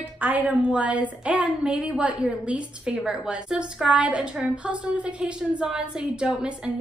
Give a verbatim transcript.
item was and maybe what your least favorite was. Subscribe and turn post notifications on so you don't miss any